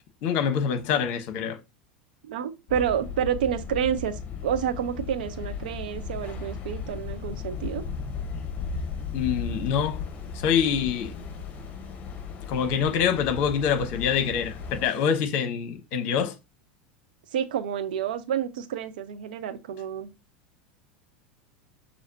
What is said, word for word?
Nunca me puse a pensar en eso, creo. ¿no? Pero, pero tienes creencias, o sea, como que tienes una creencia o eres muy espiritual en algún sentido. Mm, no, soy como que no creo, pero tampoco quito la posibilidad de creer. Espera, ¿vos decís en, en Dios? Sí, como en Dios, bueno, tus creencias en general, como,